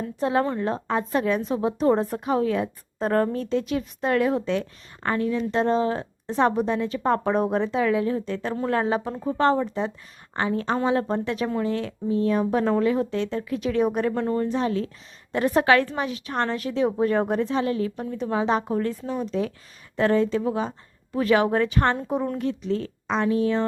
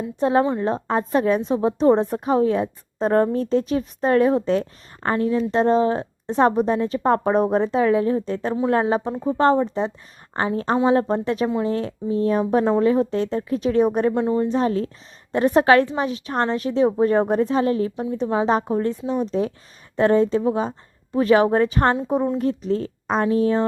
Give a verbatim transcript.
चला म्हणलं आज सगळ्यांसोबत थोडंसं खाऊयाच. तर मी ते चिप्स तळले होते आणि नंतर साबुदाण्याचे पापड वगैरे तळलेले होते. तर मुलांना पण खूप आवडतात आणि आम्हाला पण, त्याच्यामुळे मी बनवले होते. तर खिचडी वगैरे बनवून झाली. तर सकाळीच माझी छान अशी देवपूजा वगैरे झालेली, पण मी तुम्हाला दाखवलीच नव्हते. तर इथे बघा पूजा वगैरे छान करून घेतली आणि